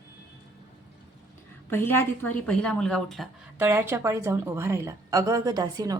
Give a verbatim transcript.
पहिल्या आदित्यवारी पहिला मुलगा उठला. तळ्याच्या पाळी जाऊन उभा राहिला. अगं अगं दासीनो,